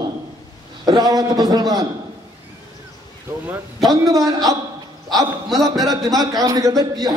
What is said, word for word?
रावत मुसलमान तंग। आप आप मतलब मेरा दिमाग काम नहीं करता कि